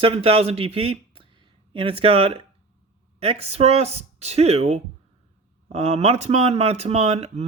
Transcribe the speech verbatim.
seven thousand D P, and it's got X-Frost two, uh, Monotamon, Monotamon,